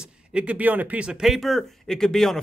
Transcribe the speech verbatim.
It could be on a piece of paper. It could be on a